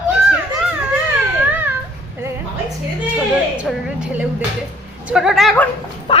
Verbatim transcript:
ছোটটা এখন পা